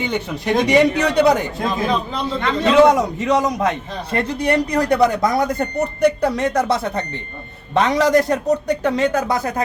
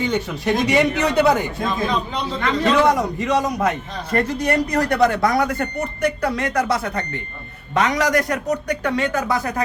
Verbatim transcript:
Election সে যদি MP হইতে পারে, হিরো আলম হিরো আলম ভাই সে যদি এমপি হইতে পারে, বাংলাদেশের প্রত্যেকটা মেয়ে তার বাসায় থাকবে, বাংলাদেশের প্রত্যেকটা মেয়ে তার বাসায় থাকবে।